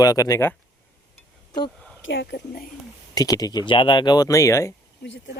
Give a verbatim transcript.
गोळा करने का तो क्या करना है? ठीक है ठीक है, ज्यादा गवत नहीं है मुझे तो